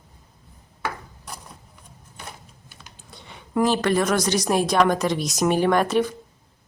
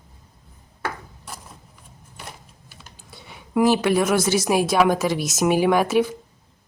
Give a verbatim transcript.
Ніпель розрізний, діаметр вісім міліметрів.